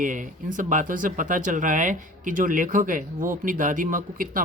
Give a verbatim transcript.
इन सब बातों से पता चल रहा है कि जो लेखक है वो अपनी दादी माँ को कितना